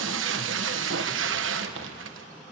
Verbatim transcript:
(no speech)